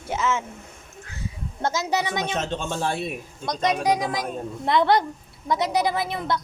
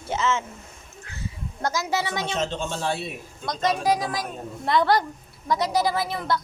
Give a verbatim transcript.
Diyan. Maganda naman yung... Masyado ka malayo eh. Maganda naman... Mag, maganda naman yung back